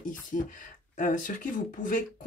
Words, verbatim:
ici, euh, sur qui vous pouvez